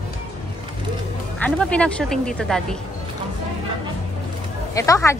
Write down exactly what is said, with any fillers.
Ano ba pinag-shooting dito, Daddy? Ito, Hug